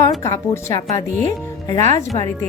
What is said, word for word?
কাপড় চাপা দিয়ে রাজবাড়িতে